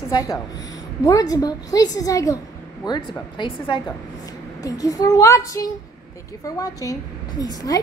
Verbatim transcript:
Places I go. Words about places I go. Words about places I go. Thank you for watching. Thank you for watching. Please like.